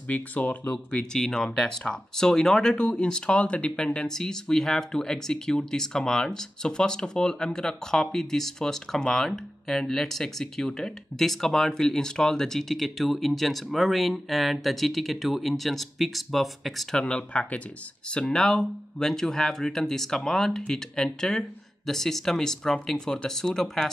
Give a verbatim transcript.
Big Sur look with GNOME desktop. So in order to install the dependencies, we have to execute these commands. So first of all, I'm gonna copy this first command and let's execute it. This command will install the G T K two Engines Marine and the G T K two Engines Pixbuf external packages. So now when you have written this command, hit enter. The system is prompting for the sudo password.